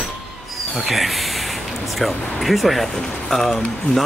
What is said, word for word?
Okay, let's go. Here's what happened. Um, not